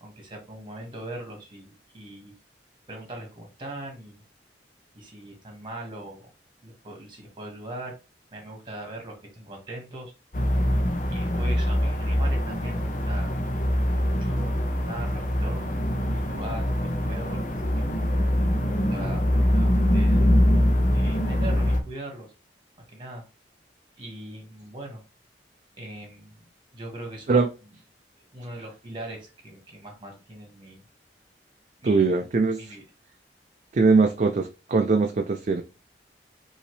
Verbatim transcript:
aunque sea por un momento, verlos y, y preguntarles cómo están y, y si están mal o les puedo, si les puedo ayudar. A mí me gusta verlos que estén contentos. Y pues a mis animales también me gusta mucho nada, reflector, mi gato, mi perro, me gusta eh, tenerlos y cuidarlos, más que nada. Y bueno, eh, yo creo que son Pero, uno de los pilares que, que más mantienen mi, tu mi, vida. ¿Tienes, mi vida. ¿Tienes mascotas? ¿Cuántas mascotas tienes?